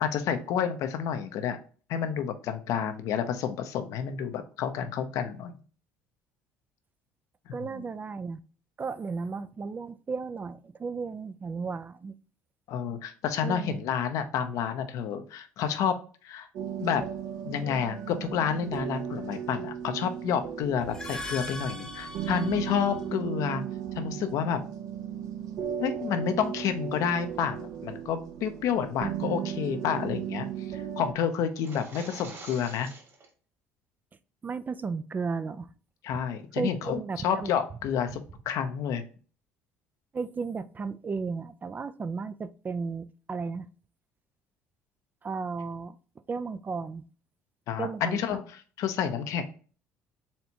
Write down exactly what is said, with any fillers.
อาจจะใส่กล้วยลงไปสักหน่อยก็ได้ให้มันดูแบบจางๆมีอะไรผสมผสมให้มันดูแบบเข้ากันเข้ากันหน่อยอืก็น่ามจะได้นะก็เดี๋ยวนะมะมะม่วงเปรี้ยวหน่อยทุเรียนหวานหวานเออแต่ฉันอืน่ะเห็นมร้านอ่ะตามร้านอ่ะเธอเขาชอบแบบยังไงอ่ะเกือบทุกร้านเลยนะร้านผลไม้ปั่นอ่ะเขาชอบหยอกเกลือแบบใส่เกลือไปหน่อยหนึงฉันไม่ชอบเกลือฉันรู้สึกว่าแบบเฮ้ยมันไม่ต้องเค็มก็ได้ป่ะมันก็เปรี้ยวๆหวานๆก็โอเคป่ะอะไรอย่างเงี้ยของเธอเคยกินแบบไม่ผสมเกลือไหม ไม่ผสมเกลือเหรอใช่เคยฉันเห็นเขากินแบบทชอบเหยาะเกลือสุกทุกครั้งเลยำเคยกินแบบทำเองอะแต่ว่าส่วนมากจะเป็นอะไรนะเอ่อแก้วมังกรอ่าแก้วมังอันนี้เธอกรสดเธอใส่น้ำแข็ง